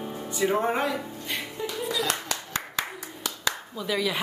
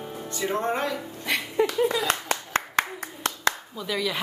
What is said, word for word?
See you tomorrow night. Well, there you have it.